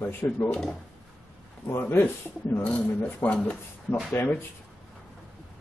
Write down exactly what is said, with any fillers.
They should look like this, you know, I mean that's one that's not damaged.